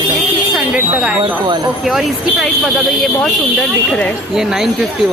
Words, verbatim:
Six hundred तक आएगा। Okay, और इसकी प्राइस बता दो। ये बहुत सुंदर दिख रहा है। ये नाइन फिफ्टी